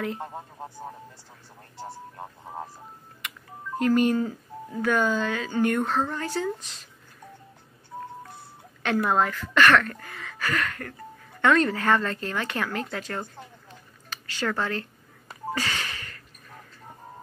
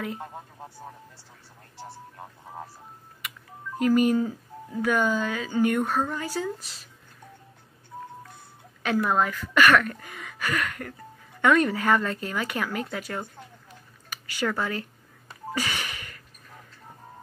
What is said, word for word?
I wonder what sort of mysteries await just beyond the horizon. You mean the new horizons? End my life. Alright. I don't even have that game. I can't make that joke. Sure, buddy.